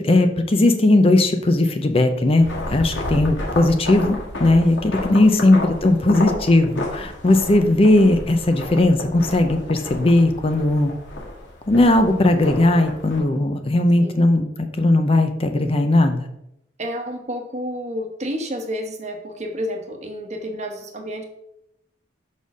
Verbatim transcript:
É, porque existem dois tipos de feedback, né. Acho que tem o positivo, né, e aquele que nem sempre é tão positivo. Você vê essa diferença? Consegue perceber quando quando é algo para agregar e quando realmente não aquilo não vai te agregar em nada? É um pouco triste às vezes, né, porque, por exemplo, em determinados ambientes